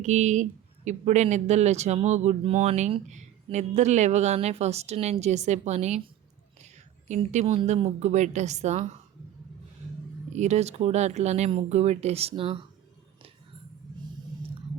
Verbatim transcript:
కి ఇప్పుడే నిద్ర లేచాము. Good morning. నిద్ర లేవగానే ఫస్ట్ నేను చేసే పని ఇంటి ముందు ముగ్గు పెట్టేస్తా. ఈరోజు కూడా అట్లానే ముగ్గు పెట్టేసిన.